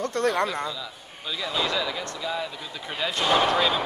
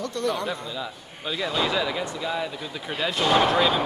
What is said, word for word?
Hook the lid. I'm not. But again, like you said, against the guy, the, the credentials of a Draven.